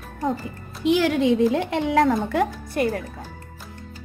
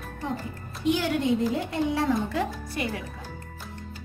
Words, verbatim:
Okay, ഈ ഒരു രീതിയിൽ എല്ലാം നമുക്ക് ചെയ്തെടുക്കാം.